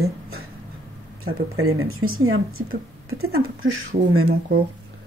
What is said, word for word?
C'est à peu près les mêmes. Celui-ci est un petit peu, peut-être un peu plus chaud même encore.